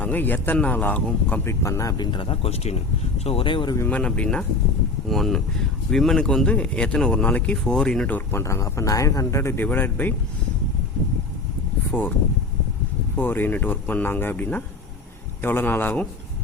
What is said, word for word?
எத்தனை நாள் ஆகும் கம்ப்ளீட் பண்ண அப்படின்றதா கொஸ்டின். ஸோ ஒரே ஒரு விமன் அப்படின்னா ஒன்று விமனுக்கு வந்து எத்தனை ஒரு நாளைக்கு ஃபோர் யூனிட் ஒர்க் பண்ணுறாங்க. அப்போ nine hundred divided by four four unit work பண்ணாங்க அப்படின்னா எவ்வளோ நாள் ஆகும்?